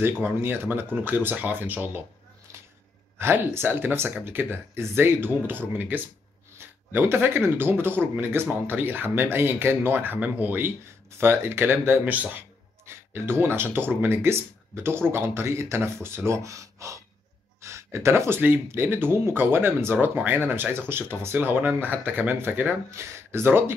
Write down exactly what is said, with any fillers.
ازيكم عاملين ايه؟ اتمنى تكونوا بخير وصحه وعافيه ان شاء الله. هل سالت نفسك قبل كده ازاي الدهون بتخرج من الجسم؟ لو انت فاكر ان الدهون بتخرج من الجسم عن طريق الحمام ايا كان نوع الحمام هو ايه، فالكلام ده مش صح. الدهون عشان تخرج من الجسم بتخرج عن طريق التنفس، اللي هو التنفس. ليه؟ لان الدهون مكونه من ذرات معينه انا مش عايز اخش في تفاصيلها، وانا حتى كمان فاكرها. الذرات دي